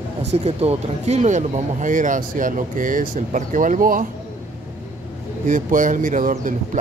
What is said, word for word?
Así que todo tranquilo, ya nos vamos a ir hacia lo que es el Parque Balboa y después al Mirador de los Platos.